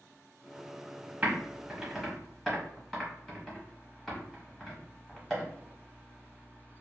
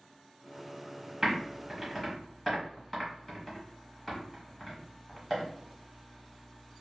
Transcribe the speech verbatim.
(no speech)